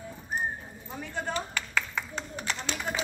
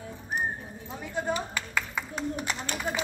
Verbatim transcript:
Mummy को दो, mummy को दो।